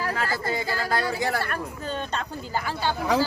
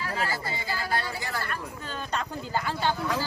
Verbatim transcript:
टाकून दिला अंग टाकून